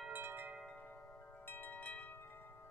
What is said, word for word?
(no speech)